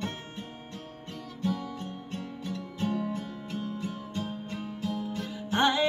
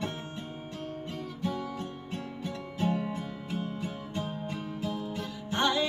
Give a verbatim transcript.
I